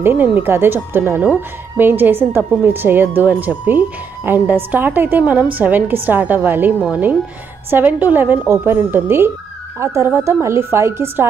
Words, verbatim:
నేను మీకు అదే చెప్తున్నాను, మేము చేసిన తప్పు మీరు చేయొద్దు అని చెప్పి. అండ్ స్టార్ట్ అయితే మనం సెవెన్కి స్టార్ట్ అవ్వాలి. Morning seven to eleven open ఉంటుంది. ఆ తర్వాత మళ్ళీ ఫైవ్కి స్టార్ట్